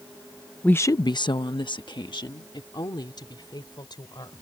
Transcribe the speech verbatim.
We should be so on this occasion, if only to be faithful to our